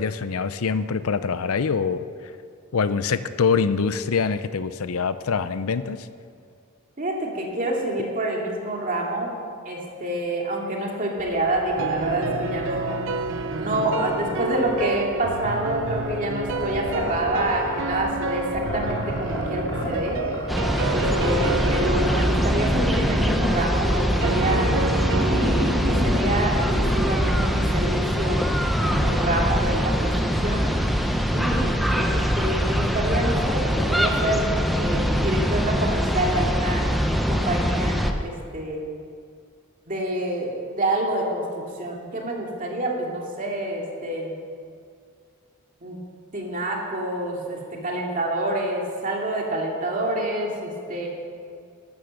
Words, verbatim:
¿Has soñado siempre para trabajar ahí o, o algún sector, industria en el que te gustaría trabajar en ventas? Fíjate que quiero seguir por el mismo ramo, este, aunque no estoy peleada, digo, la verdad es que ya no, no, después de lo que he pasado, creo que ya no estoy aferrada a que nada se dé exactamente como quiero que se dé. Me gustaría seguir en el mismo ramo, me gustaría, sería un ramo de la organización. Este, me gustaría, no sé, me gustaría ser directora comercial de una compañía este, de, de algo de construcción. ¿Qué me gustaría? Pues no sé, este, tinacos, este, calentadores, algo de calentadores, este,